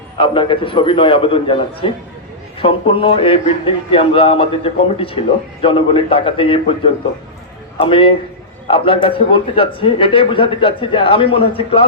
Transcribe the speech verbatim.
আপনার কাছে সবিনয় আবেদন জানাচ্ছি, সম্পূর্ণ এই বিল্ডিংটি আমরা আমাদের যে কমিটি ছিল জনগণের টাকাতে এই পর্যন্ত, আমি আপনার কাছে বলতে চাচ্ছি, এটাই বোঝাতে চাচ্ছি যে আমি মনে হচ্ছে ক্লান্ত